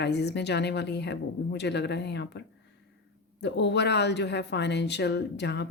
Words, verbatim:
Prices में जाने वाली है वो भी मुझे लग रहा है यहाँ पर। तो ओवरऑल जो है फाइनेंशियल जहाँ